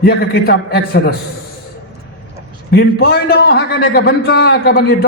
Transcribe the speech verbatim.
ya ke kitab Exodus. Gin poin dong hakane ka benta ka bangi